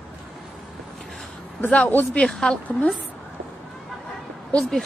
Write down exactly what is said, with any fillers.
Bizlar o'zbek xalqimiz, o'zbek